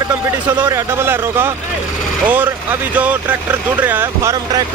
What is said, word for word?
Competition हो रहा है डबल एरो का। और अभी जो ट्रैक्टर जुड़ रहा है फार्म ट्रैक